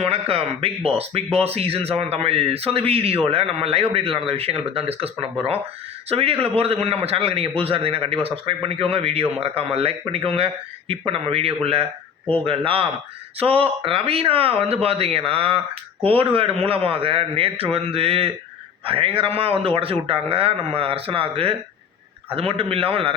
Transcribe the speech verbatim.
வணக்கம் big pass big Boss season seven Tamil. So இந்த வீடியோவில் நம்ம லைவ் அப்டேட்டில் நடந்த விஷயங்கள் பற்றி தான் டிஸ்கஸ் பண்ண போகிறோம். ஸோ வீடியோக்குள்ளே போகிறதுக்கு முன்னாடி நம்ம சேனலுக்கு நீங்கள் புதுசாக இருந்தீங்கன்னா கண்டிப்பாக சப்ஸ்கிரைப் பண்ணிக்கோங்க, வீடியோ மறக்காமல் லைக் பண்ணிக்கோங்க. இப்போ நம்ம வீடியோக்குள்ளே போகலாம். ஸோ ரவீனா வந்து பார்த்தீங்கன்னா கோட் வேர்டு மூலமாக நேற்று வந்து பயங்கரமாக வந்து உடச்சி விட்டாங்க நம்ம அர்ச்சனாவுக்கு. அது மட்டும் இல்லாமல்